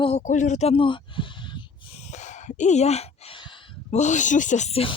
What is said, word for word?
мого кольору темного. І я волочуся з цим.